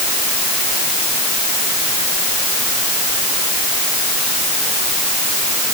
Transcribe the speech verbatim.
(no speech)